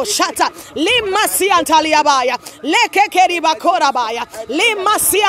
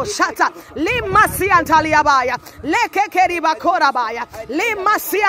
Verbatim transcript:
Shata Limasi Antaliabaya Lekekeri Bakorabaya Limasi